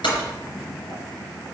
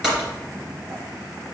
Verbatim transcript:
(no speech)